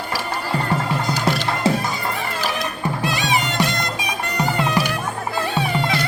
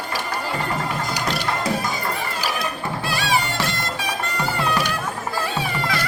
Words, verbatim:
(no speech)